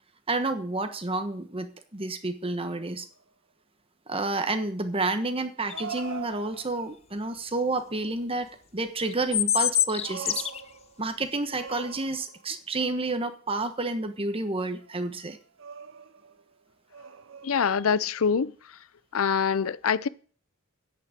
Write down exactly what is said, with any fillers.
I don't know what's wrong with these people nowadays. Uh, and the branding and packaging are also, you know, so appealing that they trigger impulse purchases. Marketing psychology is extremely, you know, powerful in the beauty world, I would say. Yeah, that's true. And I think